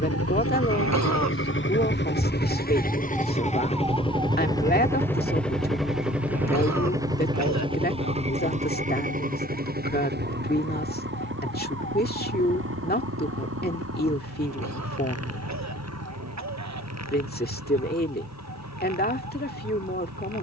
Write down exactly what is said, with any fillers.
What a long time all of us speak so far. I'm glad of this opportunity to tell you that I regret misunderstandings that occurred between us and should wish you not to have any ill feeling for me. Princess still ailing, and after a few more common